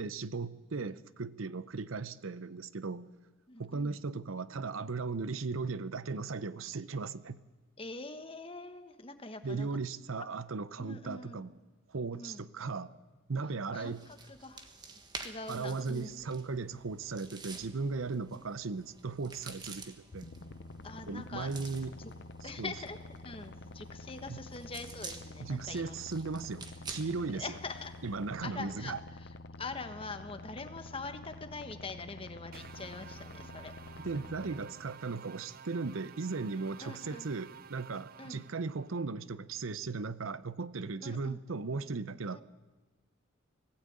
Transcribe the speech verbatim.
絞って拭くっていうのを繰り返してるんですけど、他の人とかはただ油を塗り広げるだけの作業をしていきますね。えー、なんかやっぱで料理した後のカウンターとか放置とか、うん、鍋洗い洗わずにさんかげつ放置されてて、自分がやるのバカらしいんでずっと放置され続けてて、あなんか毎日そうです、うん、熟成が進んじゃいそうですね。熟成進んでますよ。黄色いですよ今中の水が。あらまあ、もう誰も触りたくないみたいなレベルまでいっちゃいましたね、それ。で誰が使ったのかを知ってるんで、以前にも直接なんか実家にほとんどの人が帰省してる中、残ってる自分ともう一人だけだった